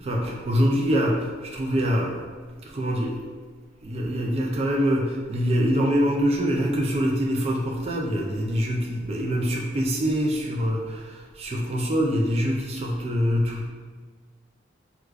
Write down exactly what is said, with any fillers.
Enfin, aujourd'hui, il y a, je trouve, il y a, comment dire, il y a, il y a quand même, il y a énormément de jeux, et rien que sur les téléphones portables, il y a des, des jeux qui, et même sur P C, sur, sur console, il y a des jeux qui sortent euh, tout,